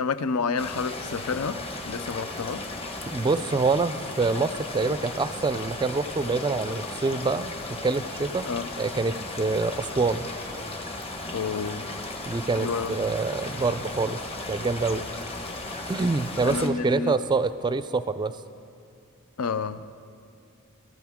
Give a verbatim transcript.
أماكن معينة حابب تسافرها لسه روحتها؟ بص، هو انا في مصر تقريبا كانت احسن مكان روحته بعيدا عن الصيف بقى، نتكلم في الشتاء. اه آه، كانت آه، اسوان. دي كانت حلوة أوي. آه، ضرب خالص، كانت جامده قوي. هي أنا بس من مشكلتها ال... الص- الطريق السفر بس. اه